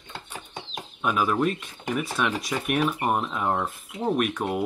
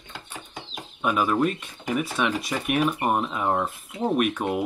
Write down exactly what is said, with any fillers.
Another week, and it's time to check in on our four-week-old